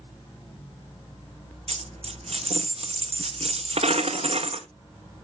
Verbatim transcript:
(no speech)